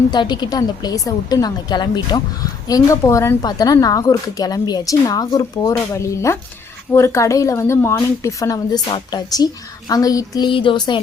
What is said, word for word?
Nine thirty கிட்ட அந்த பிளேஸை விட்டு நாங்கள் கிளம்பிட்டோம். எங்கே போகிறேன்னு பார்த்தோன்னா நாகூருக்கு கிளம்பியாச்சு. நாகூர் போகிற வழியில் ஒரு கடையில் வந்து மார்னிங் டிஃபனை வந்து சாப்பிட்டாச்சு. அங்கே இட்லி தோசை